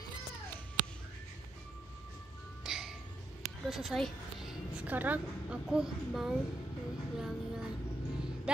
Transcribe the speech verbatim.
Udah selesai. Sekarang aku mau jalan-jalan.